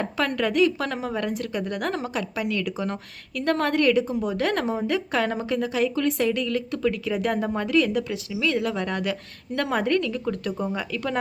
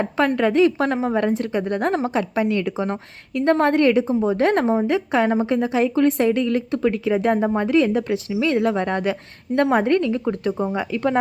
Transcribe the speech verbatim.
Cut பண்ணுறது இப்போ நம்ம வரைஞ்சிருக்கிறதுல தான் நம்ம கட் பண்ணி எடுக்கணும். இந்த மாதிரி எடுக்கும்போது நம்ம வந்து க நமக்கு இந்த கைக்குழி சைடு இழுத்து பிடிக்கிறது அந்த மாதிரி எந்த பிரச்சனையுமே இதில் வராது. இந்த மாதிரி நீங்கள் கொடுத்துக்கோங்க. இப்போ